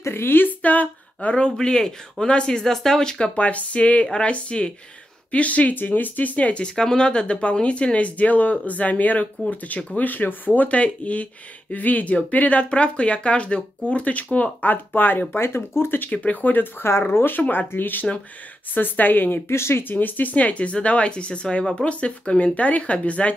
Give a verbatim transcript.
триста рублей. У нас есть доставочка по всей России. Пишите, не стесняйтесь. Кому надо, дополнительно сделаю замеры курточек. Вышлю фото и видео. Перед отправкой я каждую курточку отпарю. Поэтому курточки приходят в хорошем, отличном состоянии. Пишите, не стесняйтесь, задавайте все свои вопросы в комментариях обязательно.